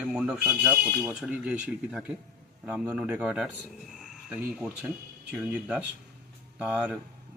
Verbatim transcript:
মণ্ডপ সজ্জা প্রতি বছরই যে শিল্পী থাকে রামধনু ডেকোরেটার্স তিনি করছেন চিরঞ্জিত দাস। তার